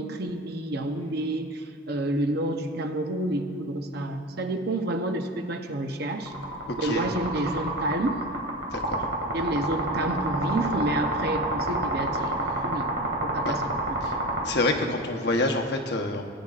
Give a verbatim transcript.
Yaoundé, heu, le nord du Cameroun et tout, donc ça ça dépend vraiment de ce que toi tu recherches. Mais moi, OK. j'aime les zones calmes. D'accord. J'aime les zones calmes pour vivre, mais après pour se divertir, oui, pourquoi pas s'en retourner. C'est vrai que quand on voyage, en fait, heu